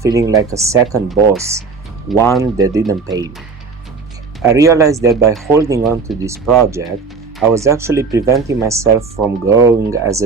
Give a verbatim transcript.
feeling like a second boss, one that didn't pay me. I realized that by holding on to this project, I was actually preventing myself from growing as a